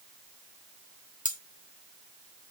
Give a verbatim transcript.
(no speech)